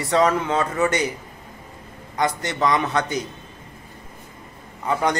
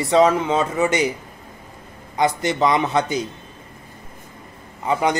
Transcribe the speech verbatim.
mission মঠ রোডে আসতে বাম হাতে আপনাদের